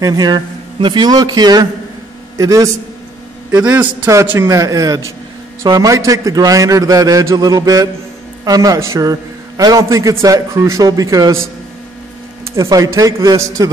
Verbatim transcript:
in here. And if you look here, it is, it is touching that edge. So I might take the grinder to that edge a little bit. I'm not sure. I don't think it's that crucial, because if I take this to the